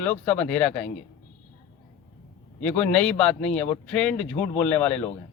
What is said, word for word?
लोग सब अंधेरा कहेंगे। ये कोई नई बात नहीं है, वो ट्रेंड झूठ बोलने वाले लोग हैं।